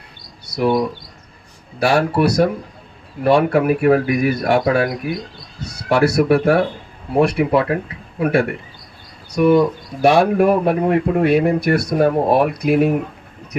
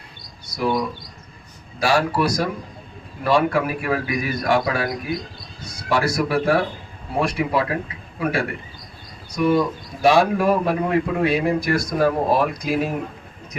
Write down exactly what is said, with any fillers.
So దానికోసం non communicable disease ఆపడానికి పరిశుభ్రత మోస్ట్ ఇంపార్టెంట్ ఉంటుంది. సో దానిలో మనము ఇప్పుడు ఏమేమి చేస్తున్నాము, ఆల్ క్లీనింగ్